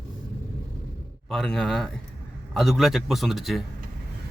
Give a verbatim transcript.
பாருங்க, அதுக்குள்ளே check post வந்துடுச்சு.